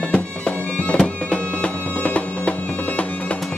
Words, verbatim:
(no speech)